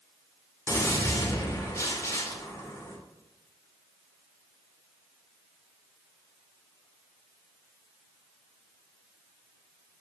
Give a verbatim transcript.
(no speech)